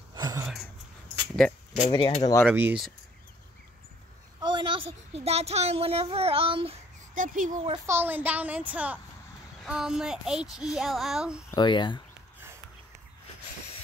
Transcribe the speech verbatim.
that, that video has a lot of views. Oh, and also that time whenever um the people were falling down into um H E L L. Oh yeah.